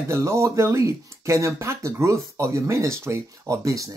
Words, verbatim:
the law of the lead can impact the growth of your ministry or business.